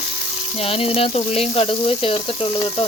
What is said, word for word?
ഞാനിതിനകത്ത് ഉള്ളിയും കടുകുവേ ചേർത്തിട്ടുള്ളൂ കേട്ടോ.